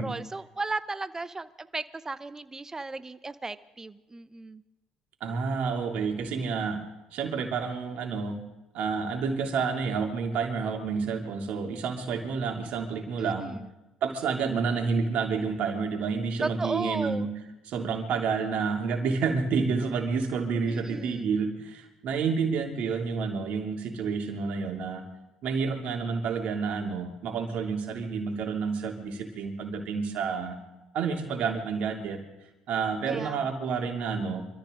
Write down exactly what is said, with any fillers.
Roll. So, wala talaga siyang epekto sa'kin, hindi siya naging effective, mm. Ah, okey. Kasi nga siyempre parang ano, ah, andun ka sa ano, eh, hawak mo yung timer, hawak mo yung cellphone. So, isang swipe mo lang, isang click mo lang, Mm. tapos na agad, mananahimik na agad yung timer, 'di ba? Hindi siya mag-iingay ng Totoo. sobrang tagal na hangga't di ka natigil sa pag-i-scroll, di rin siya Mm. titigil. Naiintindihan ko yun, yung ano, yung situation mo na yun na mahirap nga naman talaga na ano, makontrol yung sarili, magkaroon ng self-discipline pagdating sa alam mo yun, sa paggamit ng gadget. Ah, pero Kaya nga. nakakatuwa rin na ano